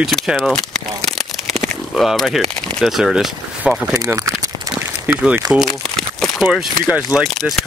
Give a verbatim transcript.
YouTube channel. Wow. Uh, right here. That's there it is. Waffle Kingdom. He's really cool. Of course, if you guys like this